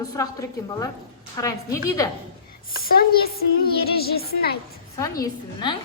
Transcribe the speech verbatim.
Сұрақ тұр екен балалар. Қараймыз. Не дейді? Сын есімнің ережесін айт. Сын есімнің